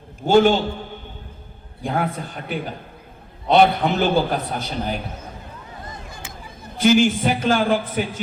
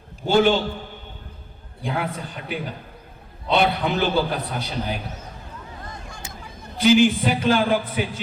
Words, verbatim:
वो लोग यहां से हटेगा और हम लोगों का शासन आएगा। चीनी सैकड़ा रॉक से